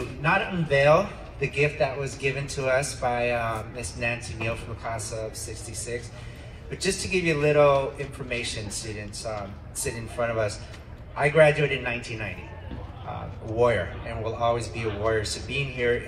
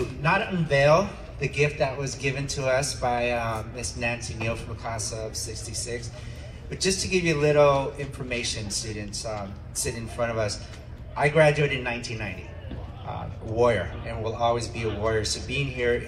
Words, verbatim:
Not unveil the gift that was given to us by um, Miss Nancy Neal from the class of sixty-six, but just to give you a little information, students um, sitting in front of us, I graduated in nineteen ninety, uh, a warrior, and will always be a warrior. So being here